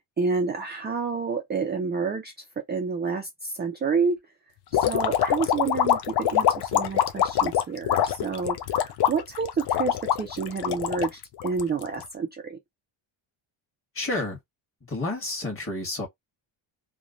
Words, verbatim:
and how it emerged for in the last century. So I was wondering if you could answer some of my questions here. So, what types of transportation have emerged in the last century? Sure. The last century saw